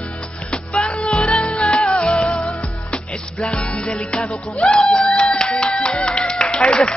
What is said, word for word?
Valóralo. Es blanco y delicado como diamante.